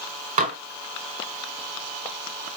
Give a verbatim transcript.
(no speech)